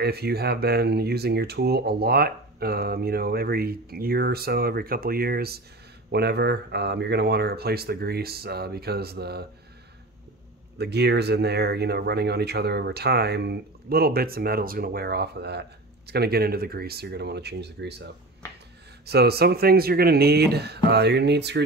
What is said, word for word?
If you have been using your tool a lot, um, you know, every year or so, every couple of years, whenever, um, you're going to want to replace the grease uh, because the the gears in there, you know, running on each other over time, little bits of metal is going to wear off of that. It's going to get into the grease, so you're going to want to change the grease out. So some things you're going to need, uh, you're going to need screws.